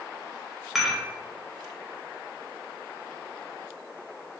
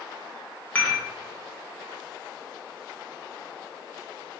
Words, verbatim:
(no speech)